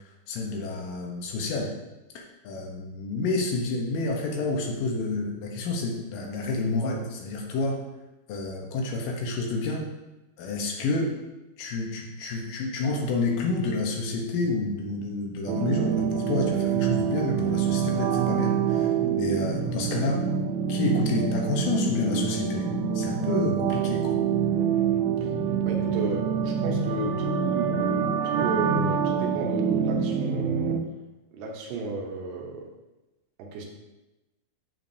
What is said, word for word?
celle de la sociale. Euh, mais, ce mais en fait, là où se pose le- la question, c'est la, la règle morale. C'est-à-dire, toi, euh, quand tu vas faire quelque chose de bien, est-ce que tu, tu, tu, tu, tu entres dans les clous de la société ou de, de- de la religion? Donc, pour toi, tu vas faire quelque chose de bien, mais pour la société, peut-être, c'est pas bien. Et euh, dans ce cas-là, qui écouter? Ta conscience ou bien la société? C'est un peu compliqué, quoi. Bah écoute, euh, je pense que tout, tout, euh, tout dépend de l'action, euh, l'action euh, en question.